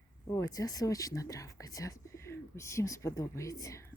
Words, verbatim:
О, ця сочна травка, ця усім сподобається.